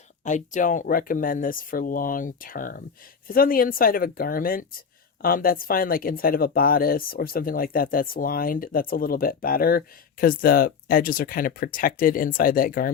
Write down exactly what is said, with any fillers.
I don't recommend this for long term. If it's on the inside of a garment, um, that's fine, like inside of a bodice or something like that that's lined, that's a little bit better because the edges are kind of protected inside that garment.